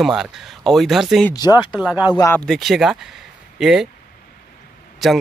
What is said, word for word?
मार्ग, और इधर से ही जस्ट लगा हुआ आप देखिएगा ये